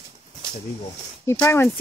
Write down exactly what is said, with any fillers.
It's illegal. He probably wants